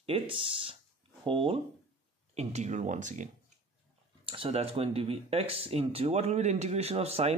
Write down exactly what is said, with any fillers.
its whole integral once again. So that's going to be x into, what will be the integration of sine